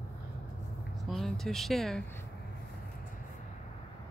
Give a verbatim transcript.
Wanted to share.